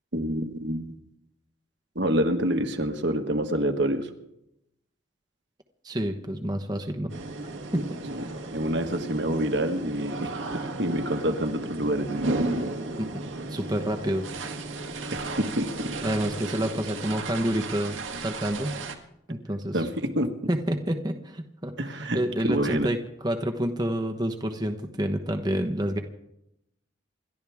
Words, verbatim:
Mm, Hablar en televisión sobre temas aleatorios. Sí, pues más fácil, ¿no? Sí. En una de esas sí me hago viral y, y me contratan de otros lugares. Súper rápido. Además que se la pasa como cangurito saltando. Entonces, También. el el ochenta Bueno, y cuatro punto dos por ciento tiene también las ganas.